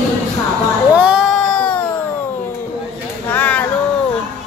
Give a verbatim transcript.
哇！